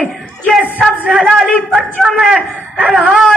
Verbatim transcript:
ये सब्ज हलाली परचम है।